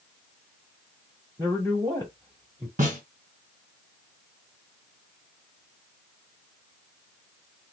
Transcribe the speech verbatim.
Never do what?